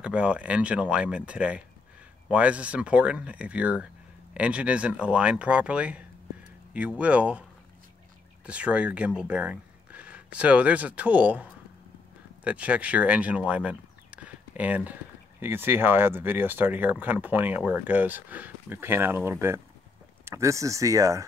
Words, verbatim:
About engine alignment today. Why is this important? If your engine isn't aligned properly, you will destroy your gimbal bearing. So there's a tool that checks your engine alignment, and you can see how I have the video started here. I'm kind of pointing at where it goes. Let me pan out a little bit. This is the uh,